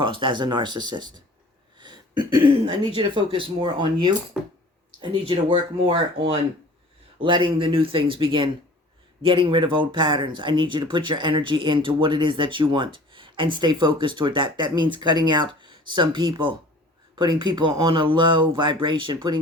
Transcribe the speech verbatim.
as a narcissist. I need you to focus more on you. I need you to work more on letting the new things begin. Getting rid of old patterns. I need you to put your energy into what it is that you want and stay focused toward that. That means cutting out some people, putting people on a low vibration, putting